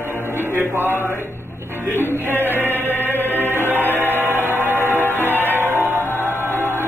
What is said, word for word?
if I didn't care.